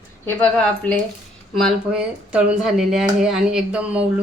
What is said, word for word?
हे बघा आपले मालपोहे तळून झालेले आहे आणि एकदम मऊलू